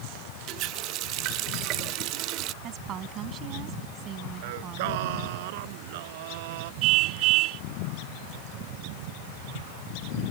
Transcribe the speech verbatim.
That's polycomb she has? Same like polycomb.